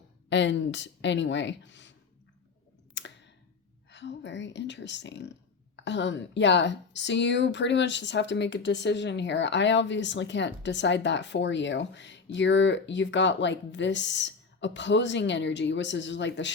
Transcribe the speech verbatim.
And anyway, how very interesting. Um, yeah, so you pretty much just have to make a decision here. I obviously can't decide that for you. You're, you've got like this opposing energy, which is like the